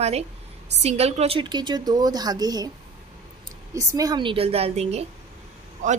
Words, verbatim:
हमारे single crochet के जो दो धागे हैं इसमें हम नीडल डाल देंगे और